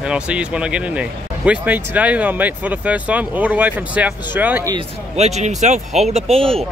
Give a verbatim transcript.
and I'll see you when I get in there. With me today, I meet for the first time all the way from South Australia, is legend himself, Hold the Ball.